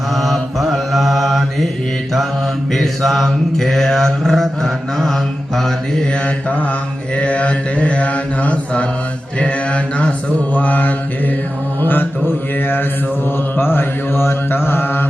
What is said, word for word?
อาภลานิอิทัมปิสังเขรัตนังปะเนตังเอเตนะสัจเจนะสุวัคเคตุเยสุปโยตา